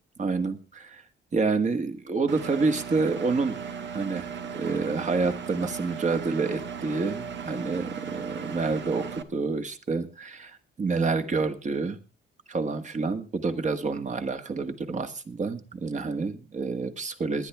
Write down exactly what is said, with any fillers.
Aynen. Yani o da tabii işte onun hani e, hayatta nasıl mücadele ettiği, hani e, nerede okuduğu, işte neler gördüğü falan filan. Bu da biraz onunla alakalı bir durum aslında. Yine hani e, psikoloji